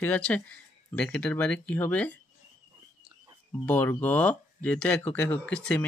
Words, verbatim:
ঠিক আছে, ব্র্যাকেটের বাইরে কি হবে বর্গ, যেহেতু একক একক সেমি